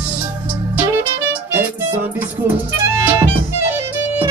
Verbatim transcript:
and Sunday school.